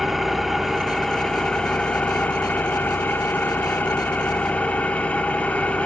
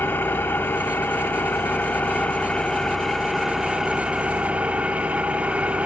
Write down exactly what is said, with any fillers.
(no speech)